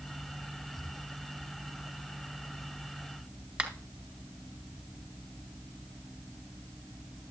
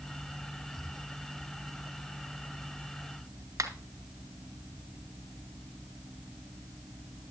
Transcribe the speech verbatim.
(no speech)